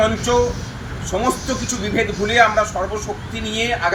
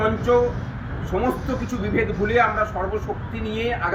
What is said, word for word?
সমস্ত কিছু বিভেদ ভুলে আমরা সর্বশক্তি নিয়ে